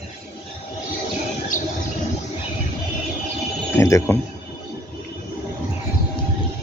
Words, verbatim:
এই দেখুন